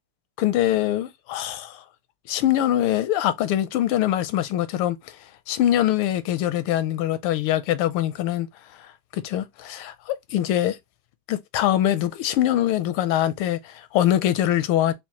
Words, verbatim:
근데 십 년 후에 아까 전에 좀 전에 말씀하신 것처럼 십 년 후의 계절에 대한 걸 갖다가 이야기하다 보니까는 그쵸. 인제 그 다음에 누 십 년 후에 누가 나한테 "어느 계절을 좋아"